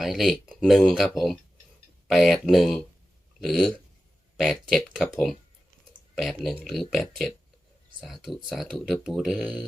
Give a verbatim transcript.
หมายเลขหนึ่งครับผมแปดหนึ่งหรือแปดเจ็ดครับผมแปดหนึ่งหรือแปดเจ็ดสาธุสาธุเด้อปู่เด้อ